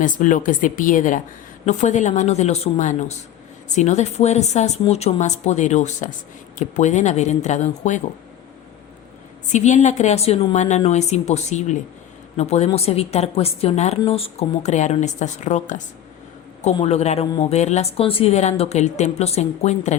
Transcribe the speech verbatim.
bloques de piedra no fue de la mano de los humanos, sino de fuerzas mucho más poderosas que pueden haber entrado en juego. Si bien la creación humana no es imposible, no podemos evitar cuestionarnos cómo crearon estas rocas, cómo lograron moverlas considerando que el templo se encuentra en